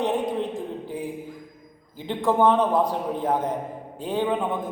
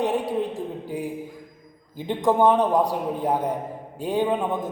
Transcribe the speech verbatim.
இறக்கி வைத்துவிட்டு இடுக்கமான வாசல் வழியாக தேவன் நமக்கு